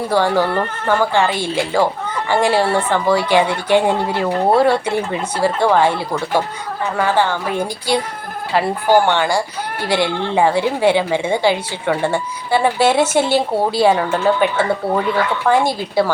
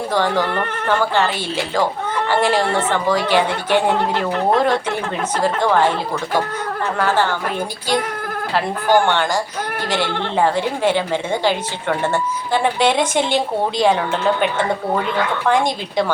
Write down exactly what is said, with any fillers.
എന്തുവാണെന്നൊന്നും നമുക്കറിയില്ലല്ലോ. അങ്ങനെയൊന്നും സംഭവിക്കാതിരിക്കാൻ ഞാൻ ഇവരെ ഓരോരുത്തരെയും പിടിച്ചിവർക്ക് വായിൽ കൊടുക്കും. കാരണം അതാകുമ്പോൾ എനിക്ക് കൺഫേമാണ് ഇവരെല്ലാവരും വിരമരുന്ന് കഴിച്ചിട്ടുണ്ടെന്ന്. കാരണം വിരശല്യം കൂടിയാലുണ്ടല്ലോ പെട്ടെന്ന് കോഴികൾക്ക് പനി വിട്ട്